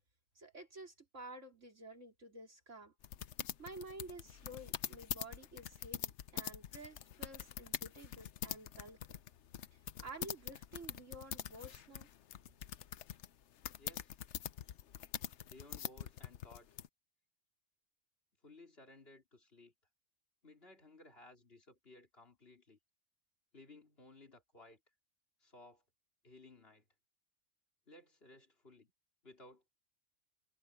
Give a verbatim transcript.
So it's just a part of the journey to this calm. My mind is slowing, my body is heavy, and breath feels incredible and delicate. Are you drifting beyond words now? Yes, beyond words and thought, fully surrendered to sleep. Midnight hunger has disappeared completely, leaving only the quiet, soft, healing night. Let's rest fully, without